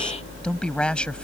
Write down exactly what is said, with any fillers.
Don't be rash or